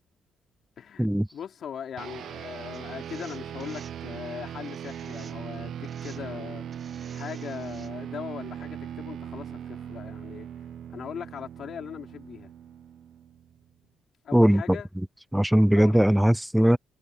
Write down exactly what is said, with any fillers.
ماشي. بص هو يعني آه، ما- اكيد انا مش هقول لك آه، حل سحر، يعني هو اديك كده حاجه دواء ولا حاجه تكتبه انت خلاص هتخف، لا يعني. انا هقول لك على الطريقه اللي انا مشيت بيها. اول قول طب، حاجه عشان اول بجد انا حاسس ان انا